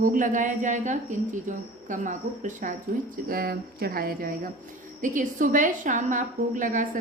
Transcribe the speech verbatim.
भोग लगाया जाएगा, किन चीज़ों का माँ को प्रसाद जो है चढ़ाया जाएगा। देखिए सुबह शाम आप भोग लगा सकते